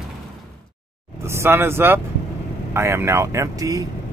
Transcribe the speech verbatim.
The sun is up. I am now empty